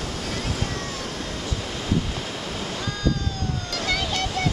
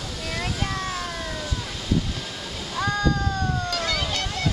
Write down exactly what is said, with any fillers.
Here we go.